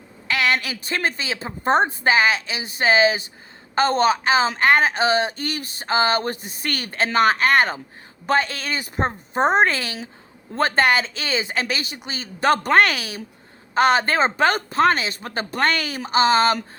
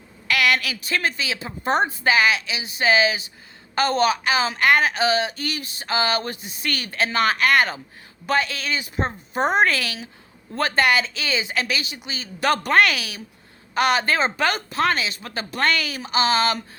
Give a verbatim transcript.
And in Timothy, it perverts that and says, oh, well, um, Adam, uh, Eve uh, was deceived and not Adam. But it is perverting what that is. And basically, the blame, uh, they were both punished, but the blame um,